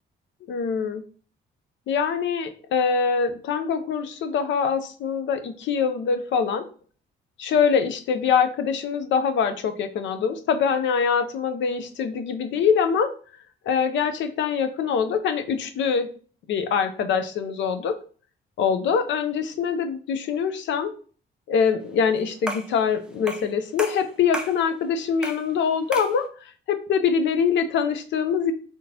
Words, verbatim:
Hımm. Yani, eee, tango kursu daha aslında iki yıldır falan. Şöyle, işte, bir arkadaşımız daha var çok yakın olduğumuz. Tabii, hani, hayatımı değiştirdi gibi değil ama, eee, gerçekten yakın olduk. Hani, üçlü bir arkadaşlığımız olduk oldu. Öncesinde de düşünürsem, eee, yani, işte, gitar meselesini hep bir yakın arkadaşım yanımda oldu ama hep de birileriyle tanıştığımız